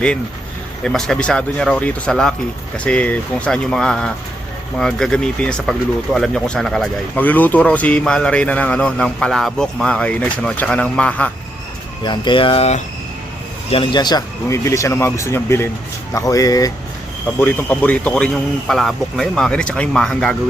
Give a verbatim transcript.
din. Eh, mas kabisado niya raw rito sa Lucky kasi kung saan yung mga mga gagamitin niya sa pagluluto, alam niya kung saan nakalagay. Magluluto raw si Mahal na Reyna ng ano, ng palabok mga kainags, ano, at saka ng maha. Yan, kaya diyan diyan siya. Bumibili siya ng mga gusto niyang bilhin. Nako eh, paboritong paborito ko rin yung palabok na yun mga kainags, at saka yung mahang gagawin.